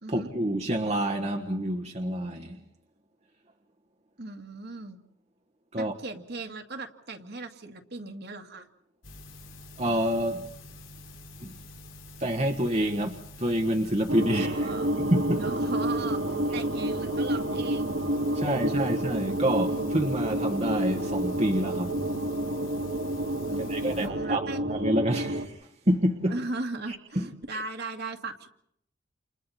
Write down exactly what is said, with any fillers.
ผมอยู่เชียงรายนะผมอยู่เชียงรายอืมแบก็บเขียนเพลงแล้วก็แบบแต่งให้แบบศิลปินอย่างเนี้ยเหรอคะเอ่อแต่งให้ตัวเองครับตัวเองเป็นศิลปินเอง อ๋อแต่งเองแล้วก็ร้องเองใช่ใช่ใช่ก็เพิ่งมาทำได้สองปีแล้วครับไหนๆก็ไหนผมฝากผแล้วไป ลงานเลยแล้วกัน ได้ได้ได้ฝาก